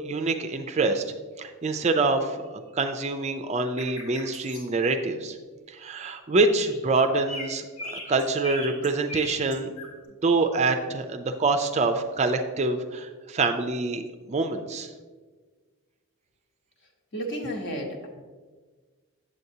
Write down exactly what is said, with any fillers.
unique interest instead of consuming only mainstream narratives, which broadens uh, cultural representation though at the cost of collective family moments. Looking ahead,